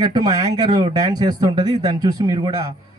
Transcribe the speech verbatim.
మా anchor dance చేస్తుంటది, దాన్ని చూసి మీరు కూడా